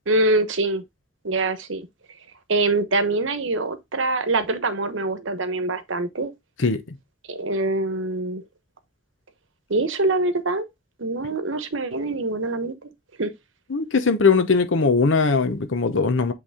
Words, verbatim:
Mm, sí, ya sí. Em, también hay otra, la torta amor me gusta también bastante. Sí, Em, y eso, la verdad, no, no se me viene ninguna a la mente. que siempre uno tiene como una, como dos nomás.